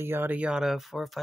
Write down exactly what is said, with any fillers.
yada yada four or five